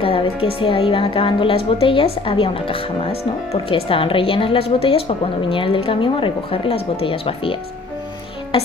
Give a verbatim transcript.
Cada vez que se iban acabando las botellas había una caja más, ¿no? Porque estaban rellenas las botellas para cuando viniera el del camión a recoger las botellas vacías.